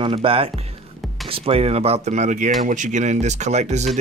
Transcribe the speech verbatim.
on the back explaining about the Metal Gear and what you get in this collector's edition.